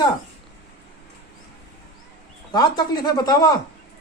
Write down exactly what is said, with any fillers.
का तकलीफ है बतावा।